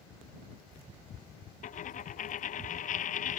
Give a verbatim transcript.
(no speech)